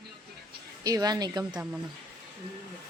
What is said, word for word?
એવા નહીં ગમતા મને.